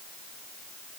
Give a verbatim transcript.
(no speech)